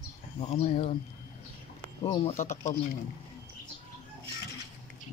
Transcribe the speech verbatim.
Baka mayroon. Oo, matatakpan mo yan.